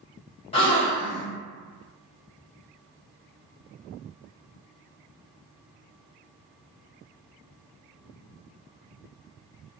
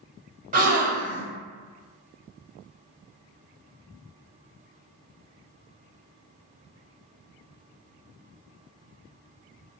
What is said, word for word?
(no speech)